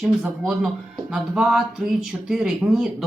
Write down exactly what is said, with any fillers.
чим завгодно на два, три, чотири дні.